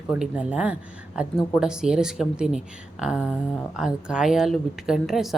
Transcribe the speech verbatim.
ಇಟ್ಕೊಂಡಿದ್ನಲ್ಲ ಅದನ್ನು ಕೂಡ ಸೇರಿಸ್ಕೊಂತೀನಿ. ಆ ಕಾಯಾಲು ಬಿಟ್ಕೊಂಡ್ರೆ